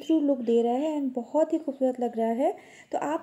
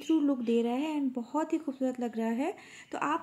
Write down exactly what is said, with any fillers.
Through look दे रहा है and बहुत ही खूबसूरत लग रहा है। तो आप